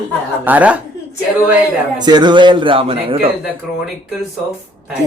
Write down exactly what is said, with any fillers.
ആരാ? Cheruvayal Raman. Cheruvayal Raman. Chronicles of